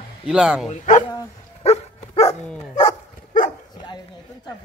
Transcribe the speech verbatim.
hilang. Hmm. Si airnya itu campur